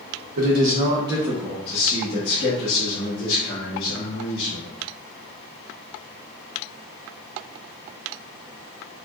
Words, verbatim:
But it is not difficult to see that skepticism of this kind is unreasonable.